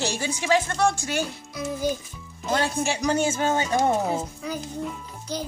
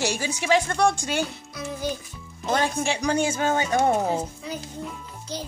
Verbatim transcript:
Okay, are you going to skip out to the vlog today? And all I can get money as well, like, oh.